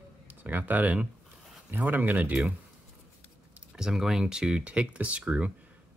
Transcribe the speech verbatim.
So I got that in. Now what I'm gonna do is I'm going to take the screw